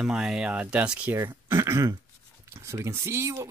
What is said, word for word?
my uh, desk here so we can see what